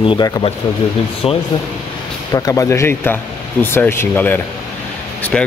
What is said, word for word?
No lugar, acabar de fazer as medições, né? Pra acabar de ajeitar tudo certinho, galera. Espero